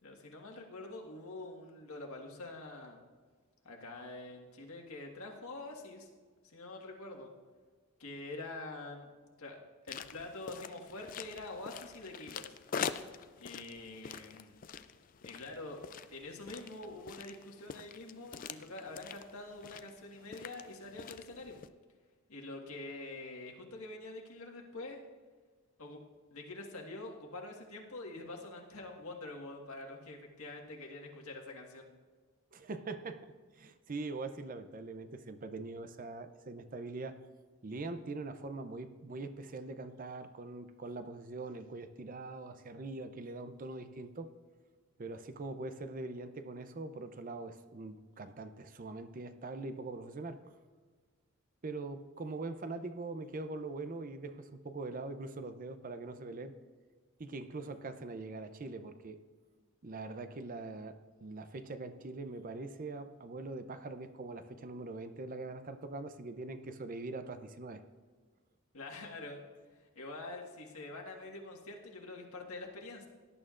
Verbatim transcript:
Pero si no mal recuerdo, hubo un Lollapalooza acá en Chile que trajo a Oasis, si no mal recuerdo. Que era. O sea, el plato así como fuerte era Oasis y tequila. Y. Y claro, en eso mismo hubo una discusión ahí mismo. Y toca, habrán cantado una canción y media y salieron del escenario. Y lo que. Justo que venía The Killers después. The Killers salió, ocuparon ese tiempo y de paso cantaron Wonderwall para los que efectivamente querían escuchar esa canción. Sí, Oasis lamentablemente siempre ha tenido esa, esa inestabilidad. Liam tiene una forma muy, muy especial de cantar con, con la posición, el cuello estirado hacia arriba, que le da un tono distinto. Pero así como puede ser de brillante con eso, por otro lado es un cantante sumamente inestable y poco profesional. Pero como buen fanático me quedo con lo bueno y dejo eso un poco de lado y cruzo los dedos para que no se peleen y que incluso alcancen a llegar a Chile, porque la verdad que la, la fecha acá en Chile me parece a, a vuelo de pájaro que es como la fecha número veinte de la que van a estar tocando, así que tienen que sobrevivir a otras diecinueve. Claro, igual si se van a medio concierto yo creo que es parte de la experiencia.